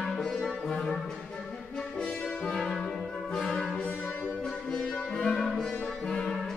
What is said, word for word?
(no speech)